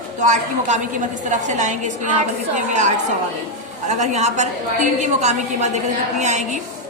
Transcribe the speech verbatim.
तो आठ की मुकामी कीमत इस तरफ से लाएंगे, इसको यहाँ पर कितनी होगी, आठ सौ आ गई। और अगर यहाँ पर तीन की मुकामी कीमत देखें तो कितनी आएगी,